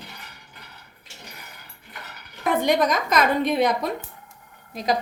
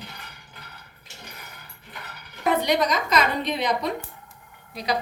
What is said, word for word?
भाजले बघा, काढून घेऊया आपण एका